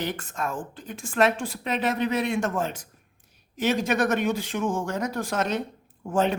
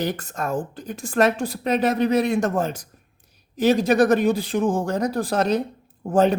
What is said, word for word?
breaks out, it is like to spread everywhere in the world. एक जगह अगर युद्ध शुरू हो गया ना तो सारे वर्ल्ड